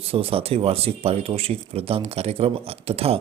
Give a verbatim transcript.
उत्सव સાથે વાર્ષિક પારિતોષિક પ્રદાન કાર્યક્રમ તથા